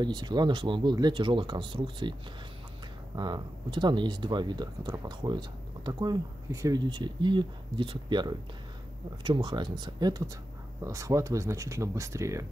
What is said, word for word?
Главное, чтобы он был для тяжелых конструкций. А, у Титана есть два вида, которые подходят. Вот такой Heavy Duty и девятьсот один. В чем их разница? Этот схватывает значительно быстрее.